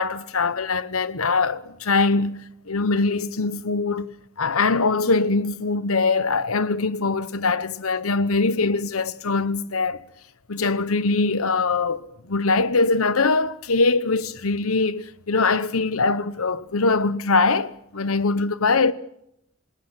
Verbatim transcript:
lot of travel, and then uh, trying you know Middle Eastern food, uh, and also Indian food there. I am looking forward for that as well. There are very famous restaurants there, which I would really uh, would like. There's another cake which really you know I feel I would uh, you know I would try when I go to Dubai.